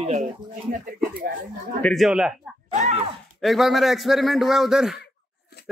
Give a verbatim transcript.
फिर से बोला एक बार मेरा एक्सपेरिमेंट हुआ उधर